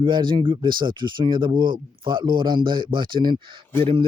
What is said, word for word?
güvercin gübresi atıyorsun ya da bu farklı oranda bahçenin verimli